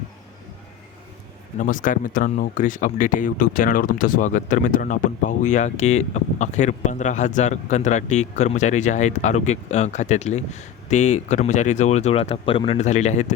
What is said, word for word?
नमस्कार मित्रांनो, क्रिश अपडेट या यूट्यूब चॅनलवर तुमचं स्वागत. तर मित्रांनो, आपण पाहूया की अखेर पंधरा हजार कंत्राटी कर्मचारी जे आहेत आरोग्य खात्यातले, ते कर्मचारी जवळजवळ आता परमनंट झालेले आहेत.